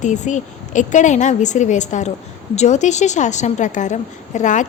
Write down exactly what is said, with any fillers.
తీసి ఎక్కడైనా విసిరివేస్తారు. జ్యోతిష్య శాస్త్రం ప్రకారం రాగి